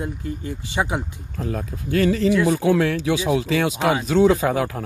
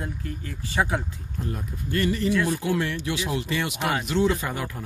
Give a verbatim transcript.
की एक शक्ल थी। अल्लाह के इन इन मुल्कों में जो सहूलतें हैं उसका हाँ, जरूर फ़ायदा उठाना।